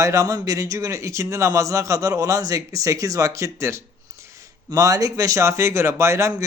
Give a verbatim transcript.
Bayramın birinci günü ikindi namazına kadar olan sekiz vakittir. Malik ve Şafii'ye göre bayram günü